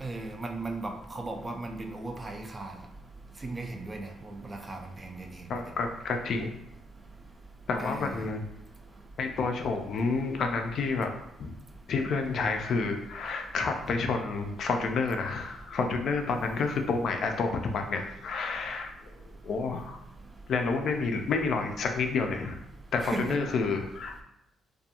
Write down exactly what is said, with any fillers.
เออมันมันแบบเขาบอกว่ามันเป็นโอเวอร์ไพรส์คาร์ซึ่งได้เห็นด้วยนะว่าราคามันแพงอย่างนี้ก็ก็ก็จริงแต่ว่ามันไอตัวโฉมอันนั้นที่แบบที่เพื่อนใช้คือขับไปชน Fortuner นะ Fortuner ตอนนั้นก็คือตัวใหม่และตัวปัจจุบันเนี่ยโอ้แรงรู้ไม่มีไม่มีรอยสักนิดเดียวเลยแต่ Fortuner คือ